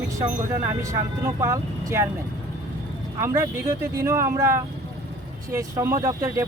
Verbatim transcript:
সংগঠন আমি শান্তনু পাল চেয়ারম্যান। আমরা বিগত দিনও আমরা শ্রম দপ্তর